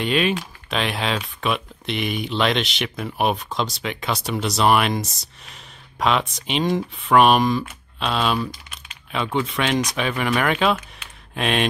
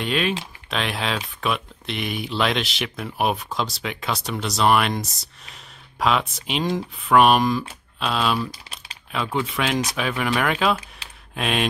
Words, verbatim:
They have got the latest shipment of Club Spec Custom Designs parts in from um, our good friends over in America, and